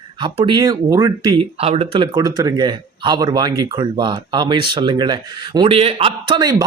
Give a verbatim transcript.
அப்படியே உருட்டி அவரிடத்துல கொடுத்துருங்க, அவர் வாங்கி கொள்வார். ஆமை சொல்லுங்களேன். உங்களுடைய அத்தனை